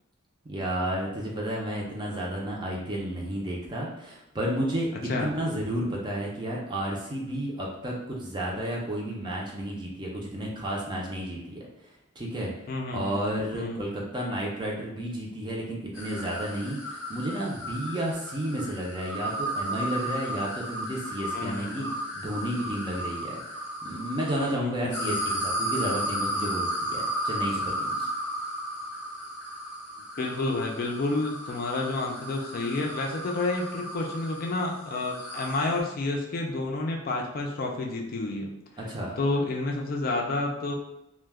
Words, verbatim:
यार तुझे पता है मैं इतना ज़्यादा ना आईपीएल नहीं देखता। पर मुझे अच्छा। इतना ज़रूर पता है कि यार आरसीबी अब तक कुछ ज़्यादा या कोई भी मैच नहीं जीती है, कुछ इतने खास मैच नहीं जीती है। ठीक है। हम्म हम्म और हम्म कोलकाता नाइट राइडर भी जीती है लेकिन इतने ज़्यादा नहीं। मुझे ना बी या सी में से लग रहा है, या तो एमआई लग रहा है या तो फिर मुझे सीएसके यानी हम्म कि धोनी की टीम लग रही है। मैं जाना हम्म चाहूँगा यार हम्म सीएसके के साथ, क्योंकि ज़्यादा फेमस मुझे वो लगती है, चेन्नई सुपर किंग्स। बिल्कुल भाई बिल्कुल, तुम्हारा जो आंसर है वो सही है। वैसे तो बड़ा ही ट्रिक क्वेश्चन है क्योंकि ना एमआई और सीएसके दोनों ने पांच पांच ट्रॉफी जीती हुई है। अच्छा। तो इनमें सबसे ज्यादा तो